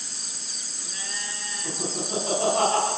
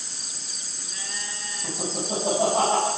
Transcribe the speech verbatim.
(no speech)